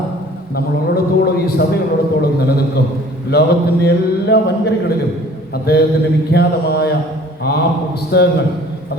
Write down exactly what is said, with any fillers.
നമ്മളുള്ളിടത്തോളം ഈ സഭയുള്ളിടത്തോളം നിലനിൽക്കും. ലോകത്തിൻ്റെ എല്ലാ വൻകരകളിലും അദ്ദേഹത്തിൻ്റെ വിഖ്യാതമായ ആ പുസ്തകങ്ങൾ